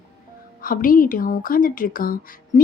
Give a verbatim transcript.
அப்படின்னுட்டு அவன் உட்காந்துட்டு இருக்கான். நீ